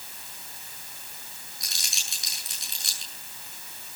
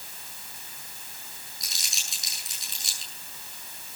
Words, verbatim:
(no speech)